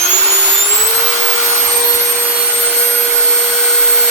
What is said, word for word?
(no speech)